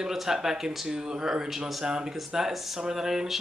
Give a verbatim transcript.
able to tap back into her original sound because that is the Summer that I initially